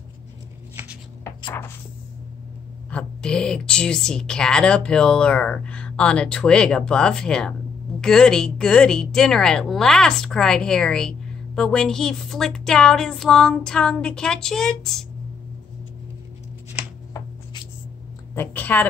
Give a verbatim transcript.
A big, juicy caterpillar on a twig above him. Goody, goody, dinner at last, cried Harry. But when he flicked out his long tongue to catch it, the caterpillar